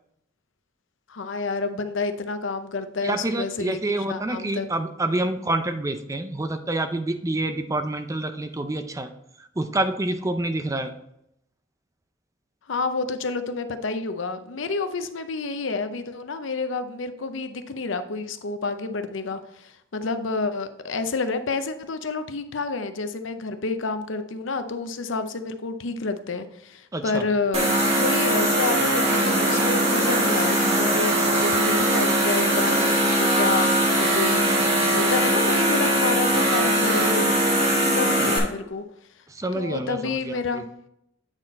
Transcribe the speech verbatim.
हाँ यार, अब बंदा इतना काम करता या है फिर सुबह से जैसे ये लेके होता है ना शाम कि तक। अब अभी हम कॉन्ट्रैक्ट बेस पे हैं, हो सकता है या फिर डि- ये डिपार्टमेंटल रख लें तो भी अच्छा है, उसका भी कुछ स्कोप नहीं दिख रहा है। हाँ वो तो चलो तुम्हें पता ही होगा, मेरी ऑफिस में भी यही है अभी तो ना, मेरे का मेरे को भी दिख नहीं रहा कोई स्कोप आगे बढ़ने का। मतलब अ, ऐसे लग रहा है पैसे तो चलो ठीक ठाक हैं, जैसे मैं घर पे काम करती हूँ ना, तो उस हिसाब से मेरे को ठीक लगते हैं। अच्छा। पर अ, वही है, जो आगे बढ़ने का कुछ स्कोप नजर नहीं आ रहा। और जैसे देखो ना इंडिया इकोनॉमी में क्या, मतलब कोई होता है ना कि थोड़ा खाना पीना, फिर वो समझ नहीं आ रहा मेरे को। समझ तो गया मैं, समझ तभी गया मेरा, आपकी।